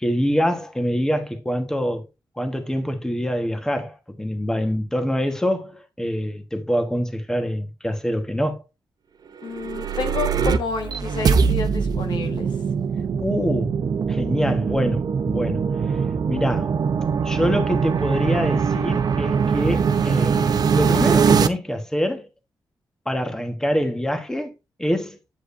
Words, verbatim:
que digas, que me digas que cuánto, cuánto tiempo es tu idea de viajar, porque en, va en torno a eso eh, te puedo aconsejar eh, qué hacer o qué no. Tengo como veintiséis días disponibles. Uh, genial, bueno, bueno. Mirá, yo lo que te podría decir es que eh, lo primero que tenés que hacer para arrancar el viaje es